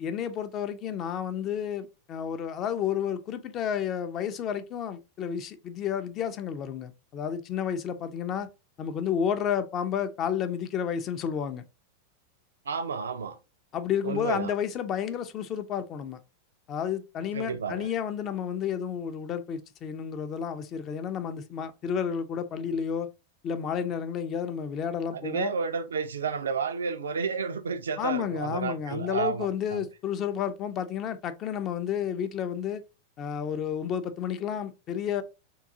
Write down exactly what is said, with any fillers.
என்னைய பொறுத்தவரைக்கும் நான் வந்து அ ஒரு அதாவது ஒரு ஒரு குறிப்பிட்ட அ வயசு வரைக்கும் சில விஷய வித்தியா வித்தியாசங்கள் வருங்க. அதாவது சின்ன வயசுல பார்த்தீங்கன்னா, நமக்கு வந்து ஓடுற பாம்ப கால்ல மிதிக்கிற வயசுன்னு சொல்லுவாங்க. ஆமா, ஆமா. அப்படி இருக்கும்போது அந்த உண்மைதான். வயசுல பயங்கர சுறுசுறுப்பா இருப்போம் நம்ம. அதாவது தனிமை கண்டிப்பாக. தனியா வந்து நம்ம வந்து எதுவும் ஒரு உடற்பயிற்சி செய்யணுங்கிறதெல்லாம் அவசியம் இருக்காது. ஏன்னா நம்ம அந்த ஸ் சிறுவர்கள் கூட பள்ளியிலயோ, இல்ல மாலை நேரங்கள்ல எங்கேயாவது நம்ம விளையாடலாம் அதுவே போவோம். உடற்பயிற்சி தான். நம்முடைய வாழ்வியல் முறையே உடற்பயிற்சியா தான் ஆமாங்க, இருக்கும் அந்த ஆமாங்க. அந்த நாட்கள்ல. அளவுக்கு ஆமா. வந்து ஆ. சுறுசுறுப்பா இருப்போம். பார்த்தீங்கன்னா, டக்குனு நம்ம வந்து வீட்ல வந்து அ ஒரு ஒன்பது, பத்து மணிக்கெல்லாம் பெரிய